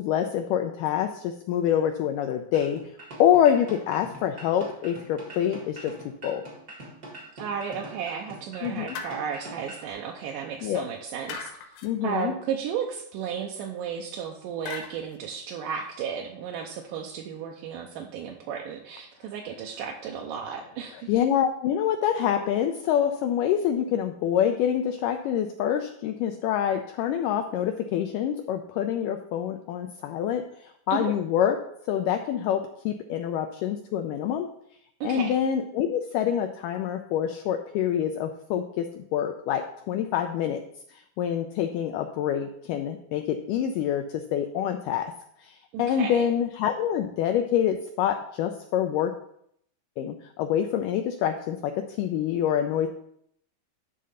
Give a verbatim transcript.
less important tasks, just move it over to another day. Or you can ask for help if your plate is just too full. Got it. Okay, I have to learn how to prioritize then. Okay, that makes so Yeah. much sense. Mm-hmm. Um, could you explain some ways to avoid getting distracted when I'm supposed to be working on something important? Because I get distracted a lot. Yeah, you know what? That happens. So, some ways that you can avoid getting distracted is first, you can try turning off notifications or putting your phone on silent while you Mhm. work. So, that can help keep interruptions to a minimum. And Okay. then maybe setting a timer for short periods of focused work, like twenty-five minutes when taking a break can make it easier to stay on task. And Okay. then having a dedicated spot just for work away from any distractions like a T V or a noise